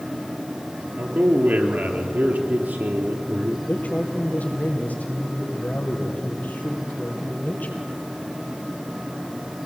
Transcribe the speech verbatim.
Now go away, Rattle. There's a good soul for you. The trifling doesn't mean this to you. The reality of it is sweet for a nature.